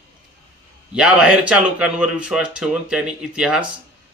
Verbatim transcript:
या बाहेरच्या लोकांवर विश्वास ठेवून त्यांनी इतिहास